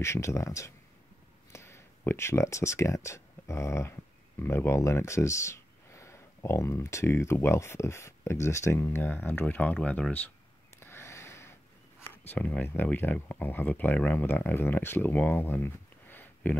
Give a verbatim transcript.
solution to that, which lets us get uh, mobile Linuxes onto the wealth of existing uh, Android hardware there is. So anyway, there we go. I'll have a play around with that over the next little while, and who knows.